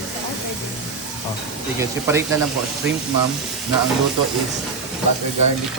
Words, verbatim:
Oh, sige, separate na lang po. Shrimp, ma'am, na ang luto is butter garlic